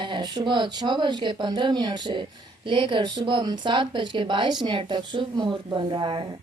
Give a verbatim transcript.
है। सुबह छः बज के पंद्रह मिनट से लेकर सुबह सात बज के बाईस मिनट तक शुभ मुहूर्त बन रहा है।